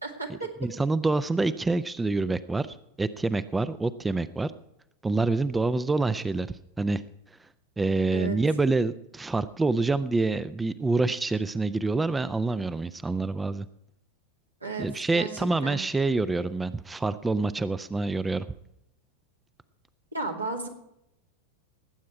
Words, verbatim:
İnsanın doğasında iki ayak üstünde yürümek var. Et yemek var, ot yemek var. Bunlar bizim doğamızda olan şeyler. Hani eee, niye Evet. böyle farklı olacağım diye bir uğraş içerisine giriyorlar, ben anlamıyorum insanları bazen. E, Evet Şey tamamen gerçekten. şeye yoruyorum ben. Farklı olma çabasına yoruyorum. Ya bazı